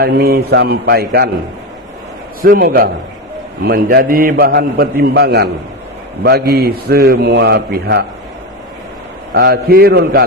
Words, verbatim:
Kami sampaikan, semoga menjadi bahan pertimbangan bagi semua pihak. Akhirul kalam.